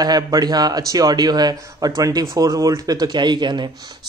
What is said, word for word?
है, बढ़िया अच्छी ऑडियो है और ट्वेंटी फोर वोल्ट पे तो क्या ही कहने।